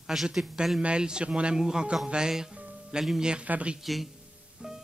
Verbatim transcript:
à jeter pêle-mêle sur mon amour encore vert la lumière fabriquée,